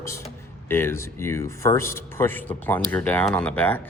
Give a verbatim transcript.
is you first push the plunger down on the back,